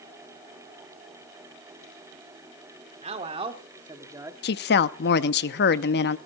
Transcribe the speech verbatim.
Ow, ow, said the judge. She felt more than she heard the men on